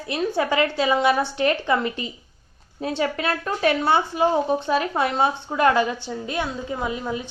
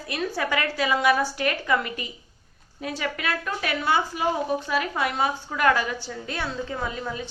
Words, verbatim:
in separate Telangana state committee. నేను చెప్పినట్టు ten marks లో ఒక్కొక్కసారి five మార్క్స్ కూడా అడగొచ్చండి, అందుకే మళ్ళీ మళ్ళీ